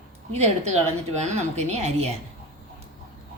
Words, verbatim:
ഇതെടുത്ത് കളഞ്ഞിട്ട് വേണം നമുക്കിനി അരിയാൻ.